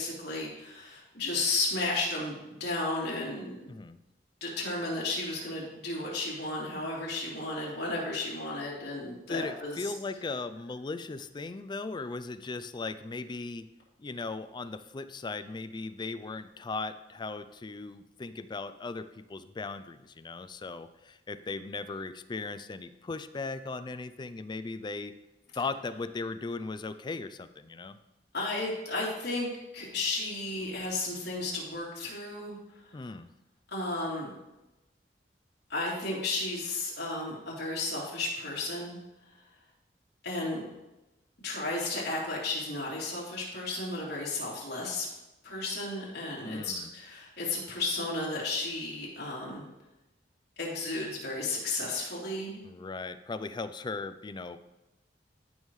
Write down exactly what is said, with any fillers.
basically just smashed him down and Mhm. determined that she was gonna do what she wanted, however she wanted, whenever she wanted, and Did that it feel was like a malicious thing though, or was it just like maybe, you know, on the flip side, maybe they weren't taught how to think about other people's boundaries, you know? So if they've never experienced any pushback on anything and maybe they thought that what they were doing was okay or something, you know? I I think she has some things to work through. Hmm. Um, I think she's, um, a very selfish person and tries to act like she's not a selfish person, but a very selfless person, and it's Hmm. it's a persona that she, um, exudes very successfully. Right. Probably helps her, you know,